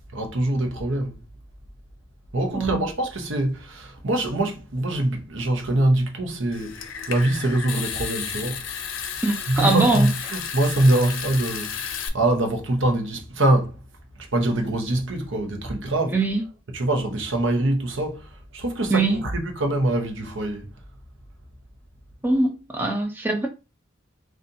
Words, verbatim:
Il y aura toujours des problèmes. Moi, au contraire, moi, je pense que c'est. Moi, je, moi, je, moi j'ai, genre, je connais un dicton, c'est. La vie, c'est résoudre les problèmes, tu vois. Ah bon? Moi, ça me dérange pas de. Ah, d'avoir tout le temps des disputes. Enfin, je vais pas dire des grosses disputes, quoi, ou des trucs graves. Oui, Mais tu vois, genre des chamailleries, tout ça. Je trouve que ça oui. contribue quand même à la vie du foyer. Bon, euh, c'est vrai.